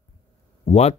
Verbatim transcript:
What